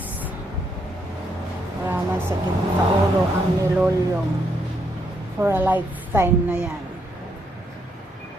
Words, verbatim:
Wala man sakit sa ulo ang nilolyong for a lifetime na yan.